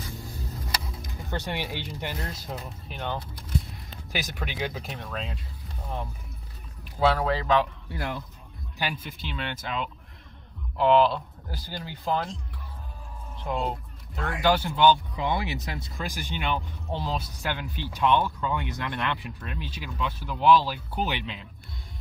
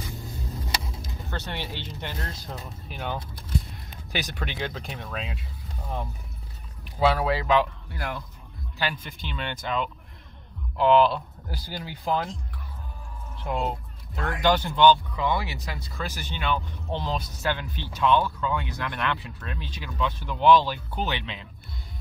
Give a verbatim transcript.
First time getting Asian tenders, so, you know, tasted pretty good, but came in ranch. Um, we're on our way about, you know, ten fifteen minutes out. Uh, this is going to be fun. So, there, it does involve crawling, and since Chris is, you know, almost seven feet tall, crawling is not an option for him. He's just going to bust through the wall like Kool-Aid Man.